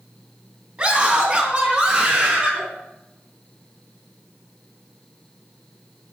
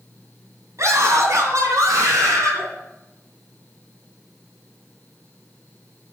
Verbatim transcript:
(no speech)